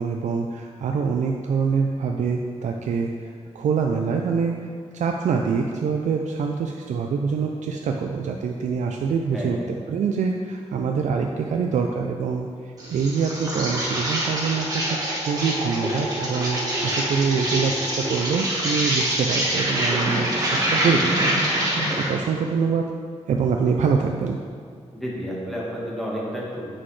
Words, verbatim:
এবং আরও অনেক ধরনের ভাবে তাকে খোলামেলায় মানে চাপ না দিয়ে কিছুভাবে শান্তশিষ্টভাবে বোঝানোর চেষ্টা করব, যাতে তিনি আসলেই বুঝে হ্যাঁ, উঠতে পারেন যে আমাদের আরেকটি গাড়ি দরকার। এবং এই যে আপনি পরামর্শ দিলেন তার জন্য আপনাকে খুবই ধন্যবাদ, এবং আশা করি এগুলা চেষ্টা করলে তিনি বুঝতে পারবেন এবং আমি চেষ্টা করব। আপনাকে অসংখ্য ধন্যবাদ এবং আপনি ভালো থাকবেন। জি, জি। আসলে আপনার জন্য অনেকটা শুভ